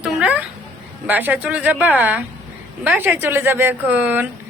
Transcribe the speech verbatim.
তোমরা বাসায় চলে যাবা? বাসায় চলে যাবে এখন।